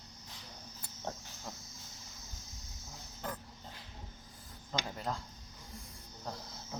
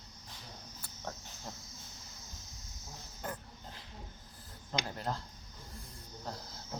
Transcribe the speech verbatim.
nó lại vậy đó nó